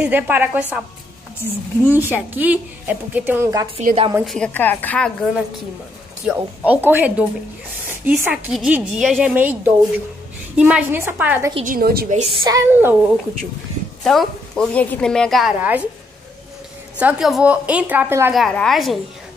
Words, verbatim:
Se deparar com essa desguincha aqui, é porque tem um gato filho da mãe que fica cagando aqui, mano. Aqui, ó. Ó o corredor, velho. Isso aqui de dia já é meio doido. Imagina essa parada aqui de noite, velho. Isso é louco, tio. Então, vou vir aqui na minha garagem. Só que eu vou entrar pela garagem